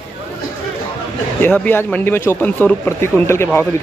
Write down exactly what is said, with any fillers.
यह भी आज मंडी में चौपन सौ रुपये प्रति कुंटल के भाव से